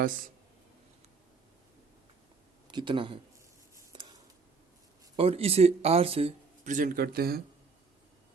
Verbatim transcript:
कितना है और इसे आर से प्रेजेंट करते हैं